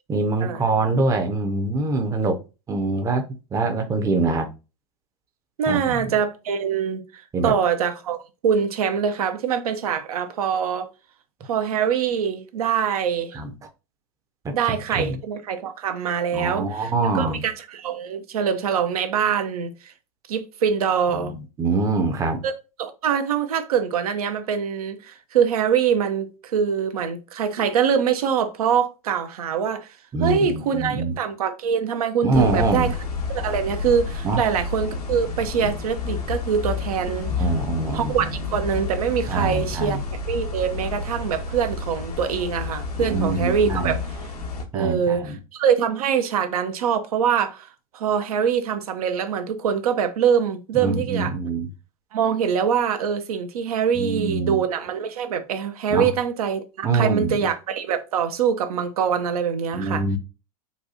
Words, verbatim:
มีมังกอ่ารด้วยอืมสนุกอืมแล้วแล้วแล้วคุณพิมพ์นะครับน่าอ่าจะเป็นต่อเป็นแบบจากของคุณแชมป์เลยครับที่มันเป็นฉากอ่ะพอพอแฮร์รี่ได้ครับแบบได้ไข่แข่งขันใช่ไหมไข่ทองคำมาแล้อ๋อวแล้วก็มีการฉลองเฉลิมฉลองในบ้านกิฟฟินดอร์ อืมครับคือถ้าถ้าถ้าเกรินก่อนหน้านี้มันเป็นคือแฮร์รี่มันคือเหมือนใครๆก็เริ่มไม่ชอบเพราะกล่าวหาว่าอืเฮ้ยคุณอายุมต่ำกว่าเกณฑ์ทำไมคุณอืถึงแบบมอืมได้อะไรเนี้ยคือเนาะหลายๆคนก็คือไปเชียร์เดรดดิกก็คือตัวแทนอืมอืมอืมฮอกวอตส์อีกคนนึงแต่ไม่มีใช่ใครใช่เชียร์แฮร์รี่เลยแม้กระทั่งแบบเพื่อนของตัวเองอะค่ะอืเพื่อนของมแฮร์รี่ใช่ก็แบบเอใช่อใช่ก็เลยทำให้ฉากนั้นชอบเพราะว่าพอแฮร์รี่ทำสำเร็จแล้วเหมือนทุกคนก็แบบเริ่มเริ่อืมที่จะ อืมอืมมองเห็นแล้วว่าเออสิ่งที่แฮร์รี่อืโดนอ่ะมมันไม่ใช่แบบแฮร์รี่เนาะตั้งใจนะอืใครมมันจะอยากไปแบบต่อสู้กับมังกรอะไรแบบเนี้ยอืค่ะม